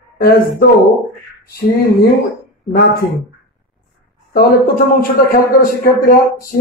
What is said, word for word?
as though she knew nothing। তাহলে প্রথম অংশটা খেয়াল করে শিক্ষার্থীরা,